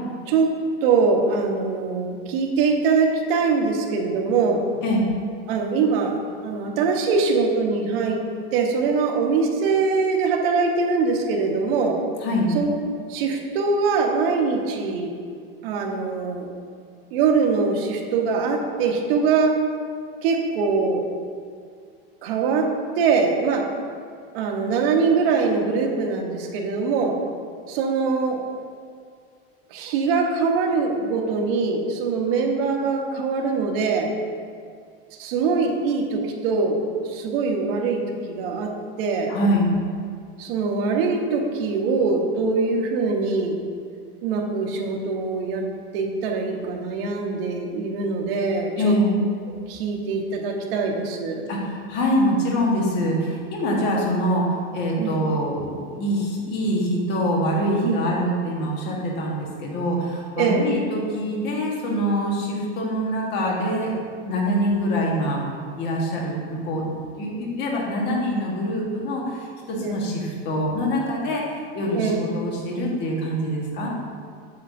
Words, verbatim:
ちょっと、あの、聞いていただきたいんですけれども、ええ。あの、今、あの、新しい仕事に入って、それがお店で働いてるんですけれども、はい。そのシフトが毎日、あの、夜のシフトがあって、人が結構変わって、まあ、あの、ななにんぐらいのグループなんですけれども、その、日が変わるごとに、そのメンバーが変わるので、すごいいい時と、すごい悪い時があって、はい。その悪い時をどういう風にうまく仕事をやっていったらいいか悩んでいるので、ちょっと聞いていただきたいです。あ、はい、もちろんです。今じゃあその、えっと、いいいい日と悪い日があるって今おっしゃってたんですけど、え悪いえ。時でそのシフトの中でななにんぐらい今いらっしゃる、こう、い言えばななにんのグループの一つのシフトの中で夜仕ええ。事をしてるっていう感じですか？